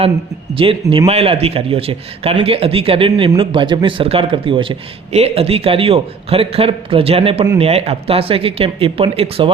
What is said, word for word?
જે નિમાયેલા અધિકારીઓ છે, કારણ કે અધિકારીઓની નિમણૂક ભાજપની સરકાર કરતી હોય છે, એ અધિકારીઓ ખરેખર પ્રજાને પણ ન્યાય આપતા હશે કે કેમ, એ પણ એક સવાલ